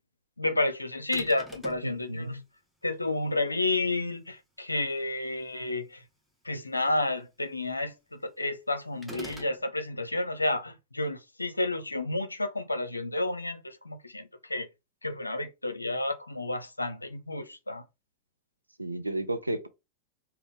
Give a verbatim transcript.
me pareció sencilla la comparación de Jules, que tuvo un reveal, que pues nada, tenía esta, esta sombrilla, esta presentación, o sea, Jules sí se lució mucho a comparación de Onion, entonces como que siento que, que fue una victoria como bastante injusta. Sí, yo digo que